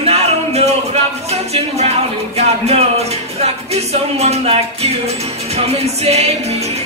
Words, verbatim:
And I don't know, but I've been searching around, and God knows that I could use someone like you. Come and save me.